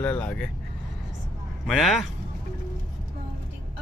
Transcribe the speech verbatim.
lagi. Mana?